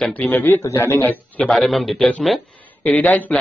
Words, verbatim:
Country में भी, तो जानेंगे इसके बारे में हम डिटेल्स में। इरिडाइज